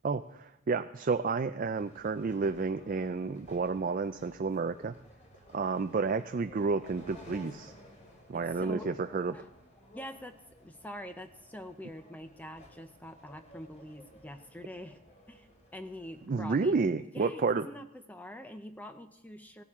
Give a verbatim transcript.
Oh, yeah. So I am currently living in Guatemala in Central America, um, but I actually grew up in Belize. Right? I don't know if you So, ever heard of. yes, that's sorry, that's so weird. My dad just got back from Belize yesterday and he brought me, Really? yeah, What part isn't of? that bizarre? And he brought me to Sher